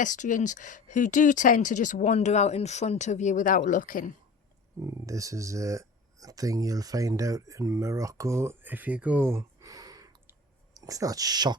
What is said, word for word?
pedestrians who do tend to just wander out in front of you without looking. This is a thing you'll find out in Morocco if you go. It's not shocking.